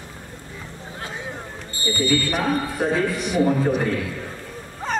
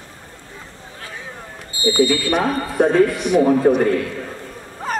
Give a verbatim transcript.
येथे जिंकणार सतीश मोहन चौधरी.